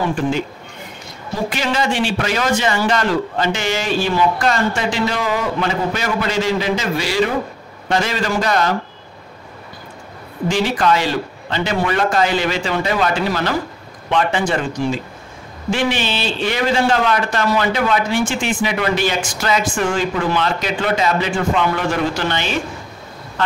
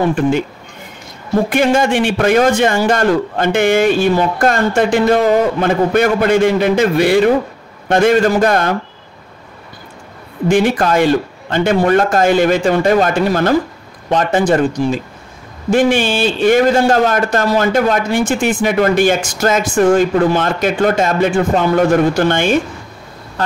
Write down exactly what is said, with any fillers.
ఉంటుంది. ముఖ్యంగా దీని ప్రయోజన అంగాలు అంటే ఈ మొక్క అంతటిలో మనకు ఉపయోగపడేది ఏంటంటే వేరు, అదేవిధముగా దీని కాయలు అంటే ముళ్ళ కాయలు ఏవైతే ఉంటాయో వాటిని మనం వాడటం జరుగుతుంది. దీన్ని ఏ విధంగా వాడతాము అంటే వాటి నుంచి తీసినటువంటి ఎక్స్ట్రాక్ట్స్ ఇప్పుడు మార్కెట్లో ట్యాబ్లెట్ల ఫామ్లో దొరుకుతున్నాయి.